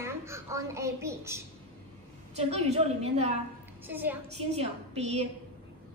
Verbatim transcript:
on a beach. 整个宇宙里面的星星比